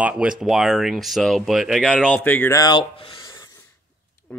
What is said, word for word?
with wiring. So, but I got it all figured out.